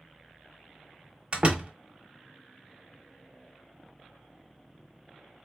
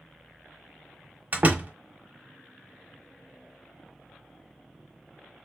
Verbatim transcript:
(no speech)